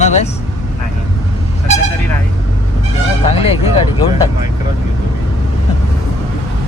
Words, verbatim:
बस नाही सध्या तरी नाही. चांगली आहे की गाडी, घेऊन टाक.